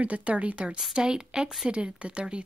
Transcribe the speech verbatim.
The thirty-third state exited the thirty-third